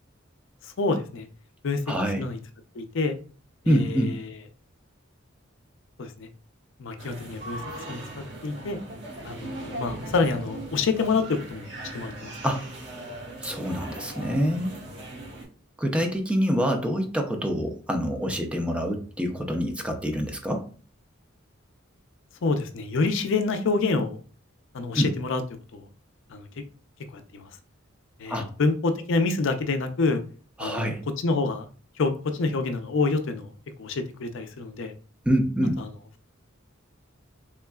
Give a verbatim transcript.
そうですね。分析はい。するのに使っていて、うんうん。ええそうですね。ま、基本的には分析するのに使っていて、あの、まあ、さらにあの、教えてもらうということもしてもらってますね。あ、そうなんですね。具体的にはどういったことを、あの、教えてもらうっていうことに使っているんですか？そうですね、より自然な表現を、あの、教えてうん。もらうということを、あの、け結構やっています。ええ、あ、文法的なミスだけでなく、あの、はい。こっちの方が、ひょこっちの表現の方が多いよというのを結構教えてくれたりするので、うんうん。あとあの